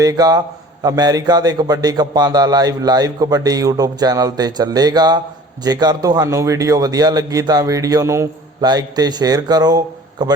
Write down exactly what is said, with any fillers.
ਚੱਲੇਗਾ। ਅਮਰੀਕਾ ਦੇ ਕਬੱਡੀ ਕੱਪਾਂ ਦਾ live live kabaddi YouTube channel ਤੇ ਚੱਲੇਗਾ। ਜੇਕਰ ਤੁਹਾਨੂੰ ਵੀਡੀਓ ਵਧੀਆ ਲੱਗੀ ਤਾਂ ਵੀਡੀਓ ਨੂੰ ਲਾਈਕ ਤੇ ਸ਼ੇਅਰ ਕਰੋ।